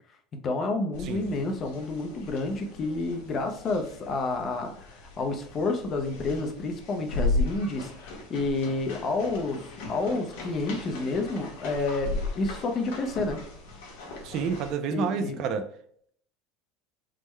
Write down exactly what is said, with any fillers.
Então é um mundo Sim. imenso, é um mundo muito grande que, graças a, ao esforço das empresas, principalmente as indies, e aos, aos clientes mesmo, é, isso só tende a crescer, né? Sim, cada vez mais, E, cara.